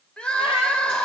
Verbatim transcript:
(no speech)